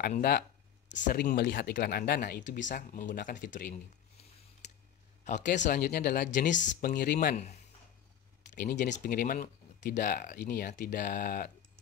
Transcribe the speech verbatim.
Anda sering melihat iklan Anda, nah itu bisa menggunakan fitur ini. Oke, selanjutnya adalah jenis pengiriman. Ini jenis pengiriman tidak ini ya, tidak